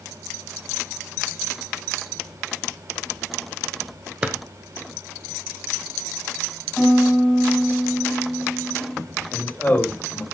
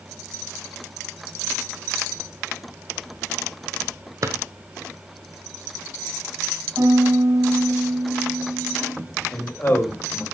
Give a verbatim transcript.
And O.